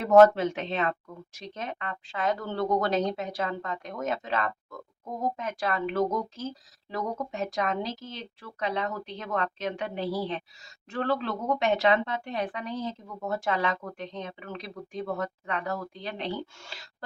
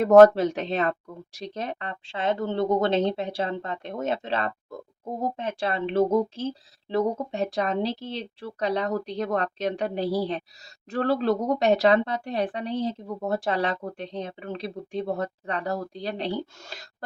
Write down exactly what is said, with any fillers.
बहुत मिलते हैं आपको, ठीक है? आप शायद उन लोगों को नहीं पहचान पाते हो या फिर आपको वो पहचान लोगों की लोगों को पहचानने की एक जो कला होती है वो आपके अंदर नहीं है। जो लोग लोगों को पहचान पाते हैं ऐसा नहीं है कि वो बहुत चालाक होते हैं या फिर उनकी बुद्धि बहुत ज़्यादा होती है, नहीं।